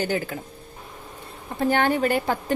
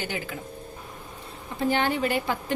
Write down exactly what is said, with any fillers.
ചെയ്തെടുക്കണം. അപ്പം ഞാനിവിടെ പത്ത്